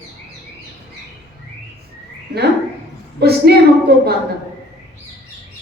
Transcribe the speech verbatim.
ना, उसने हमको बांधा,